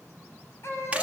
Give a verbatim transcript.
(no speech)